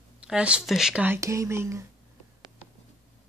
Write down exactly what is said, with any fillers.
That's Fish Guy Gaming.